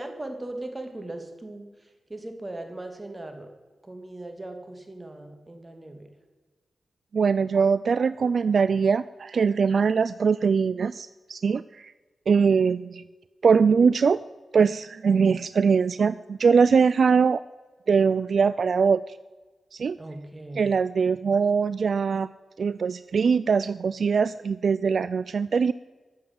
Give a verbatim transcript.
¿Cuánto le calculas tú que se puede almacenar comida ya cocinada en la nevera? Bueno, yo te recomendaría que el tema de las proteínas, ¿sí? Eh, por mucho, pues en mi experiencia, yo las he dejado de un día para otro, ¿sí? Ok, Que las dejo ya eh, pues fritas o cocidas desde la noche anterior